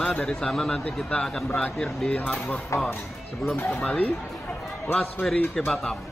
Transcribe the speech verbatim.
Dari sana nanti kita akan berakhir di Harbor Front sebelum kembali Last Ferry ke Batam.